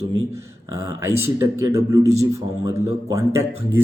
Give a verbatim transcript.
तुम्ही ऐंशी टक्के W D G फॉर्ममधलं contact fungi